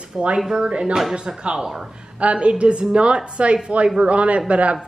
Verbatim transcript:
flavored and not just a color. Um, it does not say flavored on it, but I've